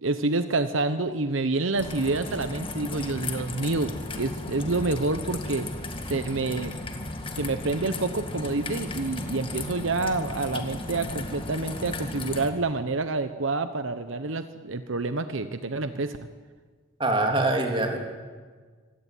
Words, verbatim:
Estoy descansando y me vienen las ideas a la mente y digo yo, Dios mío, es, es lo mejor porque se me, se me prende el foco, como dicen, y, y empiezo ya a la mente a completamente a configurar la manera adecuada para arreglar el, el problema que, que tenga la empresa. Ay, ya.